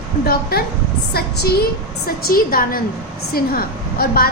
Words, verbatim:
doctor सच्ची सच्चिदानंद सिन्हा और बात